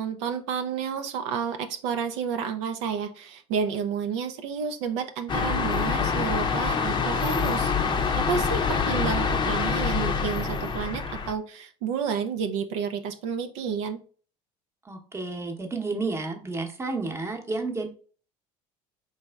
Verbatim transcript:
Nonton panel soal eksplorasi luar angkasa ya, dan ilmuwannya serius debat antara Mars, Europa, atau Venus. Apa sih pertimbangan utama yang bikin satu planet atau bulan jadi prioritas penelitian? Oke, jadi gini ya, biasanya yang jadi